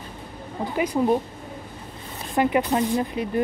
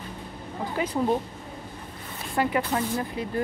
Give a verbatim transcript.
En tout cas, ils sont beaux. cinq quatre-vingt-dix-neuf les deux.